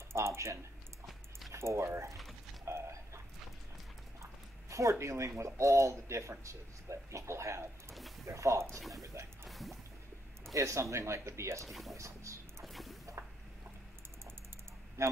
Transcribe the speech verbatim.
option for uh, for dealing with all the differences that people have in their thoughts and everything is something like the B S D license.